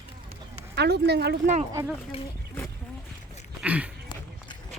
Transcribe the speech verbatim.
เอารูปหนึ่งเอารูปนั่งเอารูปตรงนี้